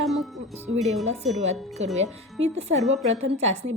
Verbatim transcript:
मग व्हिडिओला सुरुवात करूया. मी तर सर्वप्रथम चाचणी